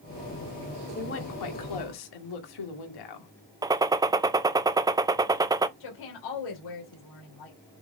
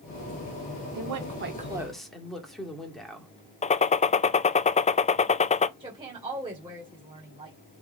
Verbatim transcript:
He went quite close and looked through the window. Joe Pan always wears his learning light.